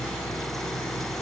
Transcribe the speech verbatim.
(no speech)